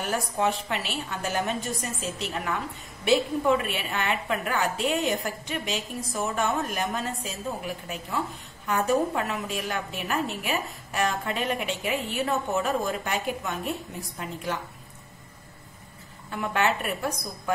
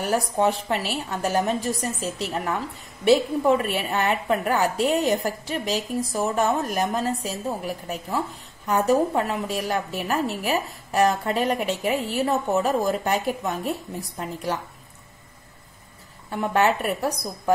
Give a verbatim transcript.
நல்லா ஸ்குவாஷ் பண்ணி அந்த லெமன் ஜூஸையும் சேர்த்தீங்கன்னா பேக்கிங் பவுடர் ஆட் பண்ற அதே எஃபெக்ட் பேக்கிங் சோடாவும் லெமனும் சேர்ந்து உங்களுக்கு கிடைக்கும். அதுவும் பண்ண முடியல அப்படின்னா நீங்க கடையில கிடைக்கிற ஈனோ பவுடர் ஒரு பாக்கெட் வாங்கி மிக்ஸ் பண்ணிக்கலாம். நம்ம பேட்டர் இப்ப சூப்பர்